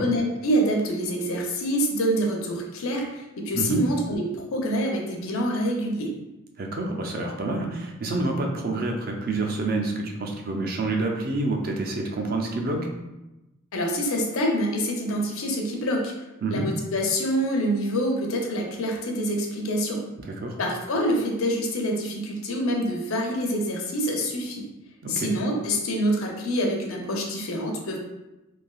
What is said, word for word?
Honnête et adapte les exercices, donne des retours clairs et puis aussi Mmh. montre les progrès avec des bilans réguliers. D'accord, bah, ça a l'air pas mal. Mais si on ne voit pas de progrès après plusieurs semaines, est-ce que tu penses qu'il vaut mieux changer d'appli ou peut-être essayer de comprendre ce qui bloque? Alors si ça stagne, essaie d'identifier ce qui bloque. La Mmh. motivation, le niveau, ou peut-être la clarté des explications. D'accord. Parfois, le fait d'ajuster la difficulté ou même de varier les exercices suffit. OK. Sinon, tester une autre appli avec une approche différente peut